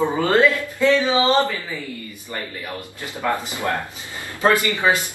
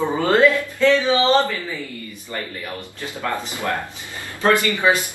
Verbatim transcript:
Flipping loving these lately. I was just about to swear. Protein crisp.